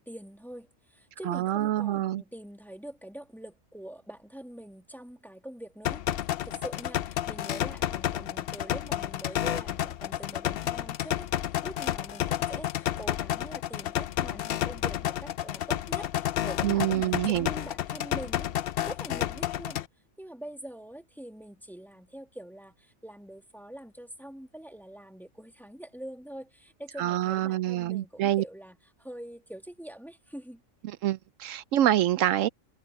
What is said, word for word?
tiền thôi. Chứ mình không còn À! tìm thấy được cái động lực của bản thân mình trong cái công việc nữa. Thực sự nha, mình nhớ lại khoảng tầm từ lúc mà mình mới đi làm khoảng tầm từ một đến hai năm trước ấy, lúc nào mình cũng sẽ cố gắng là tìm cách hoàn thành công việc một cách, gọi là, tốt nhất để lúc nào cũng Ừm, tự hiểu. chứng minh bản thân mình ấy, rất là nhiệt huyết luôn. Nhưng mà bây giờ ấy thì mình chỉ làm theo kiểu là làm đối phó, làm cho xong, với lại là làm để cuối tháng nhận lương thôi. Nói chung là thấy À, bản thân mình cũng, ra kiểu là, hơi thiếu trách nhiệm ấy. Ừm, ừm. Nhưng mà hiện tại ấy